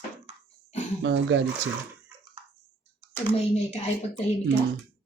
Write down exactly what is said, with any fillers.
Mga galit sila. Pag maingay ka, ay pagtahimik ka. Mm.